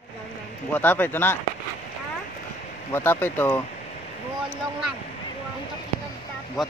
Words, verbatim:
Buat apa itu, Nak? Hah? Buat apa itu? Bolongan. Untuk kita bisa buat